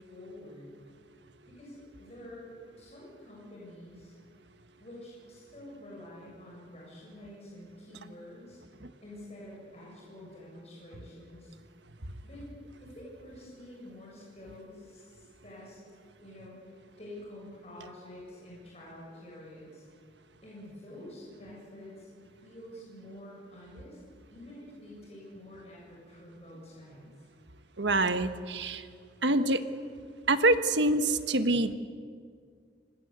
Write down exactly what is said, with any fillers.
Because there are some companies which still rely on resumes and keywords instead of actual demonstrations. Then if they perceive more skills that's, you know, take-home projects and trial periods, and those methods feels more honest, even if they take more effort from both sides. Right. And the effort seems to be